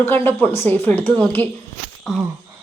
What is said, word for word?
കണ്ടപ്പോൾ സൈഫ് എടുത്തു നോക്കി. ആ